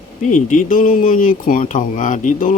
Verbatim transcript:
ပြီးရင်ဒီသုံးလုံးပုံချင်းခွန်ထောင်ကဒီသုံး